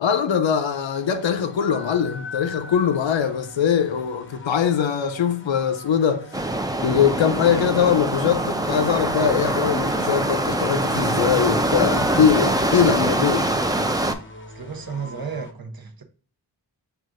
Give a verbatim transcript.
اه لا، ده ده جاب تاريخك كله يا معلم، تاريخك كله معايا. بس ايه، هو كنت عايز اشوف آه، سويدة كام حاجه كده تبع المناقشات. كنت عايز اعرف بقى ايه احوال المناقشات بقى، بتشتغل ازاي وبتاع. احكي لي احكي لي عن الموضوع. اصل بص، انا صغير كنت في